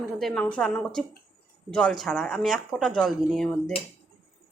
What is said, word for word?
আমি কিন্তু এই মাংস রান্না করছি জল ছাড়া, আমি এক ফোঁটা জল দিইনি এর মধ্যে।